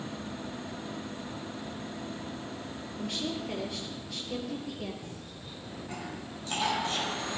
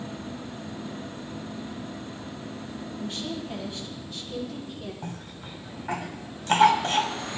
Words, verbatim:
Mshen finished, she came to the end.